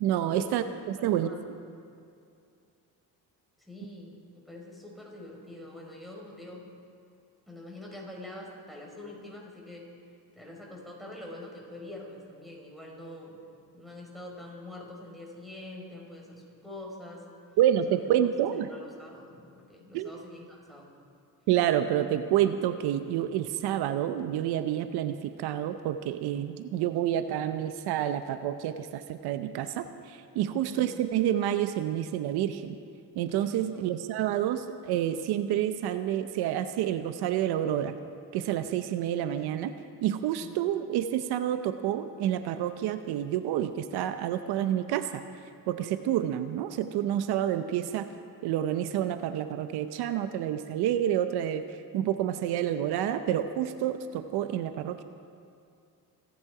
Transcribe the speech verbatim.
No, esta, esta es buenísima. Sí, me parece súper divertido. Bueno, yo como te digo, bueno, me imagino que has bailado hasta las últimas, así que te habrás acostado tarde. Lo bueno que fue viernes también, igual no, no han estado tan muertos al día siguiente, han podido hacer sus cosas. Bueno, te Eh, no cuento. celebrar los sábados, ¿no? Porque los sábados es bien cansado. Claro, pero te cuento que yo el sábado yo ya había planificado porque eh, yo voy acá a misa a la parroquia que está cerca de mi casa y justo este mes de mayo es el mes de la Virgen. Entonces los sábados eh, siempre sale, se hace el Rosario de la Aurora, que es a las seis y media de la mañana y justo este sábado tocó en la parroquia que yo voy, que está a dos cuadras de mi casa, porque se turnan, ¿no? Se turna un sábado empieza lo organiza una para la parroquia de Chama, otra la de Vista Alegre, otra de un poco más allá de la Alborada, pero justo tocó en la parroquia